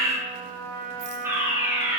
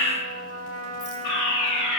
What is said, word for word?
(no speech)